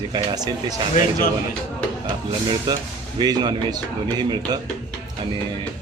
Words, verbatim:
जे काय असेल ते शाकाहारी जेवण आपल्याला मिळतं. व्हेज नॉनव्हेज दोन्हीही मिळतं आणि